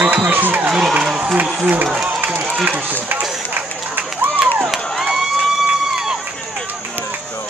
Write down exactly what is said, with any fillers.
Pressure in the middle by forty-four, Josh Dickerson.